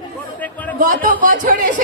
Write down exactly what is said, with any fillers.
গত বছর এসে